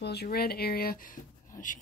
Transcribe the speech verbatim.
as well as your red area. As you